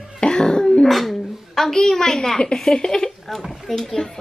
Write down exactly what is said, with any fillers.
Um, I'll give you mine next. Oh, thank you.